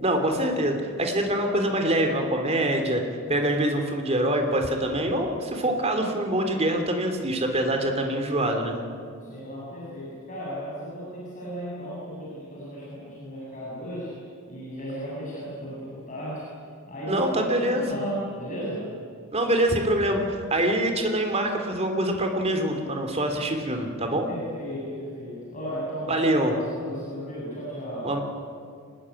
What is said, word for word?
Não, com certeza. A gente tenta pegar uma coisa mais leve, uma comédia, pega às vezes um filme de herói, pode ser também, ou se for o caso, um filme bom de guerra eu também assisto, apesar de já estar meio enjoado, né? Sim, não, perfeito. Cara, mas eu vou ter que sair lá então, vou ter que fazer umas compras no mercado hoje e já já vai deixar aqui também um pouco tarde. Aí Não, tá depois a gente volta a se beleza. falar, beleza? Não, beleza, sem problema. Aí a gente também marca fazer uma coisa pra comer junto, pra não só assistir filme, tá bom? Perfeito, perfeito. Ó, então, até a Valeu. próxima, meu amigo. Tchau, tchau. Um